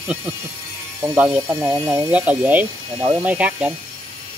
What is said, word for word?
Còn tội nghiệp anh này, anh này rất là dễ. Rồi đổi cái máy khác cho anh.